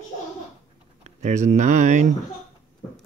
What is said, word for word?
There's a nine.